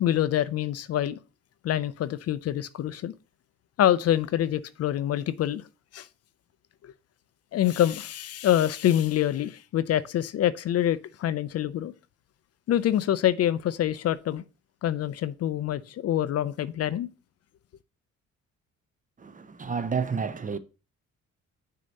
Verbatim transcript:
below their means while planning for the future is crucial. I also encourage exploring multiple income uh, streamingly early, which access accelerate financial growth. Do you think society emphasize short-term consumption too much over long-term planning? Uh, definitely.